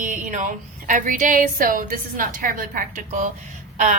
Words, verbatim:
you know, every day, so this is not terribly practical. Um,